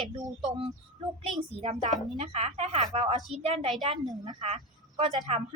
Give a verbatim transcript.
ตดูตรงลูกกลิ้งสีดำๆนี้นะคะถ้าหากเราเอาชีทด้านใดด้านหนึ่งนะคะก็จะทำ